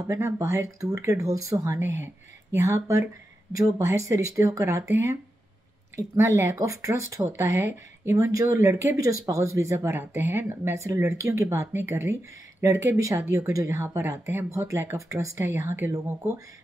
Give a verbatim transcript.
अब ना बाहर दूर के ढोल सुहाने हैं। यहाँ पर जो बाहर से रिश्ते होकर आते हैं इतना लैक ऑफ ट्रस्ट होता है। इवन जो लड़के भी जो स्पाउस वीज़ा पर आते हैं, मैं सिर्फ लड़कियों की बात नहीं कर रही, लड़के भी शादी होकर जो यहाँ पर आते हैं, बहुत लैक ऑफ ट्रस्ट है यहाँ के लोगों को।